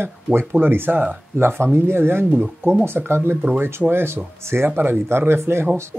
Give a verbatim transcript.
o es polarizada. La familia de ángulos, ¿cómo sacarle provecho a eso? Sea para evitar reflejos